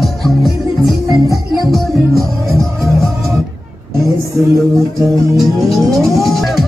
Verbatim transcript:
It's the